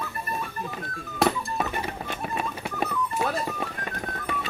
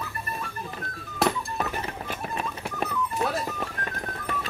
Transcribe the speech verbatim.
Got it.